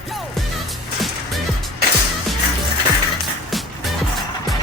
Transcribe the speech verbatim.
(no speech)